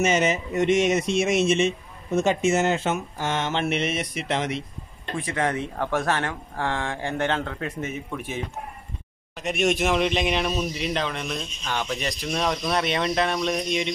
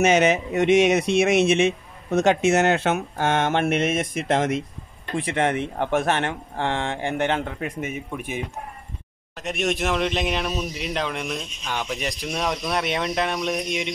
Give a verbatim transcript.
നേരെ ഒരു ഏകദേശം ഈ റേഞ്ചിൽ ഒന്ന് കട്ട് ചെയ്തതിന് ശേഷം മണ്ണിൽ ജസ്റ്റ് ഇട്ടാൽ മതി, കുഴിച്ചിട്ടാൽ മതി. അപ്പോൾ അത് സാധനം എന്തായാലും ഹൺഡ്രഡ് പെർസെൻറ്റേജ് പൊടിച്ചു തരും. ആൾക്കാർ ചോദിച്ചു നമ്മുടെ വീട്ടിൽ എങ്ങനെയാണ് മുന്തിരി ഉണ്ടാവണമെന്ന്. അപ്പോൾ ജസ്റ്റ് ഒന്ന് അവർക്കൊന്ന് അറിയാൻ വേണ്ടിയിട്ടാണ് നമ്മൾ ഈ ഒരു